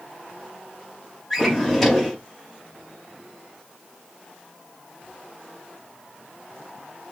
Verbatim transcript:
(no speech)